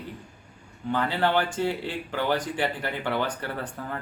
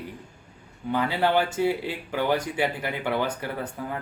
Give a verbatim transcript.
माने नावाचे एक प्रवासी त्या ठिकाणी प्रवास करत असताना